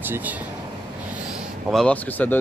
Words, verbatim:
On va voir ce que ça donne